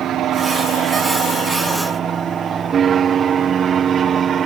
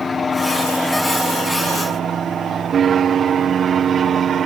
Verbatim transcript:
(no speech)